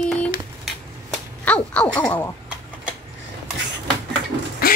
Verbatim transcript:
Ow, ow, ow, ow.